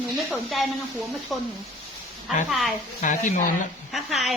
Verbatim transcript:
หนูไม่สนใจมันหัวมาชนหนูท้าทายหาที่นอนแล้วท้าทาย